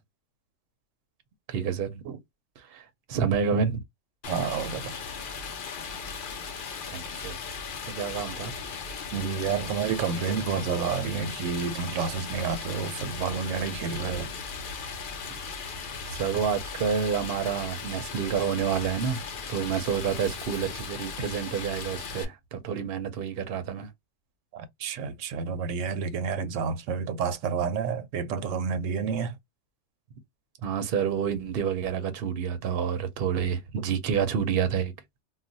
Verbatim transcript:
ठीक है सर। समय गगन। हाँ हो गया। Thank you sir. तो क्या काम था? हम्म, यार तुम्हारी कंप्लेंट बहुत ज़्यादा आ रही है कि तुम क्लासेस नहीं आते हो, फुटबॉल वगैरह ही खेल रहे हो। सर वो आजकल हमारा नेशनल का होने वाला है ना, तो मैं सोच रहा था स्कूल अच्छे से रिप्रेजेंट हो जाएगा उससे, तब थोड़ी मेहनत वही कर रहा था मैं। अच्छा अच्छा, तो बढ़िया है, लेकिन यार एग्जाम्स में भी तो पास करवाना है, पेपर तो तुमने दिए नहीं है। हाँ सर, वो हिंदी वगैरह का छूट गया था और थोड़े जीके का छूट गया था एक।